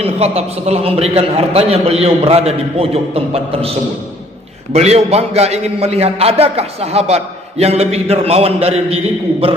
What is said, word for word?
Khattab setelah memberikan hartanya, beliau berada di pojok tempat tersebut. Beliau bangga ingin melihat adakah sahabat yang lebih dermawan dari diriku.